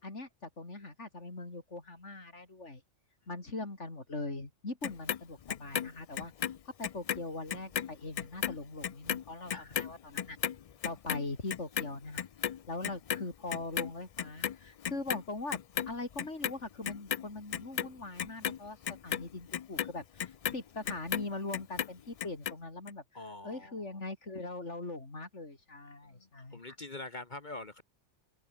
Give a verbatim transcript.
อันเนี้ยจากตรงเนี้ยค่ะก็อาจจะไปเมืองโยโกฮาม่าได้ด้วยมันเชื่อมกันหมดเลยญี่ปุ่นมันสะดวกสบายนะคะแต่ว่าถ้าไปโตเกียววันแรกไปเองน่าจะหลงหลงนิดนึงเพราะเราจำได้ว่าตอนนั้นน่ะเราไปที่โตเกียวนะคะแล้วเราคือพอลงรถไฟฟ้าคือบอกตรงว่าอะไรก็ไม่รู้ค่ะคือมันคนมันวุ่นวายมากเพราะว่าสถานีจินจูกุคือแบบสิบสถานีมารวมกันเป็นที่เปลี่ยนตรงนั้นแล้วมันแบบเอ้ยคือยังไงคือเราเราหลงมากเลยใช่ใช่ผมนี่จินตนาการภาพไม่ออกเลย